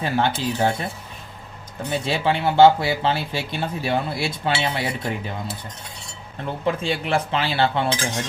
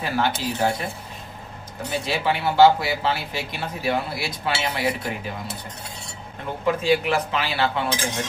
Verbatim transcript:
નાખી દીધા છે. તમે જે પાણીમાં બાફો એ પાણી ફેંકી નથી દેવાનું, એ જ પાણી આમાં એડ કરી દેવાનું છે. અને ઉપરથી એક ગ્લાસ પાણી નાખવાનું છે.